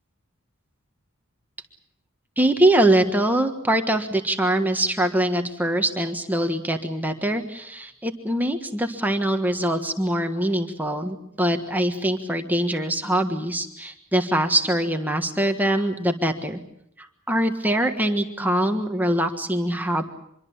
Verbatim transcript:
Maybe a little. Part of the charm is struggling at first and slowly getting better. It makes the final results more meaningful. But I think for dangerous hobbies, the faster you master them, the better. Are there any calm, relaxing hobbies?